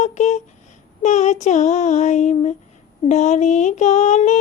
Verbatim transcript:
के ना चाइम डाली गाले